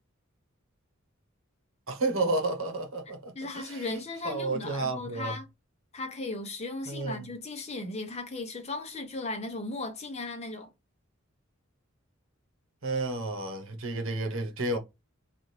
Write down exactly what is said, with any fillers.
哎呦，就是它是人身上好用的，然家伙！后它它可以有实用性嘛，就嗯，近视眼镜，它可以是装饰，就来那种墨镜啊那种。哎呀，这个这个这真有